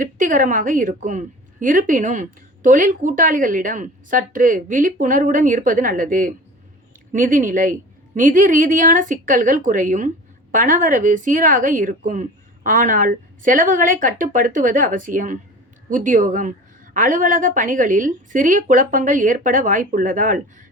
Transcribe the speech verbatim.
திருப்திகரமாக இருக்கும். இருப்பினும் தொழில் கூட்டாளிகளிடம் சற்று விழிப்புணர்வுடன் இருப்பது நல்லது. நிதிநிலை. நிதி ரீதியான சிக்கல்கள் குறையும். பணவரவு சீராக இருக்கும். ஆனால் செலவுகளை கட்டுப்படுத்துவது அவசியம். உத்தியோகம். அலுவலக பணிகளில் சிறிய குழப்பங்கள் ஏற்பட வாய்ப்புள்ளதால்